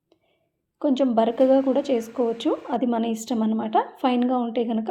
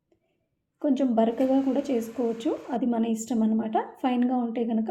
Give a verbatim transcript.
కొంచెం బరకగా కూడా చేసుకోవచ్చు, అది మన ఇష్టం అన్నమాట. ఫైన్గా ఉంటే కనుక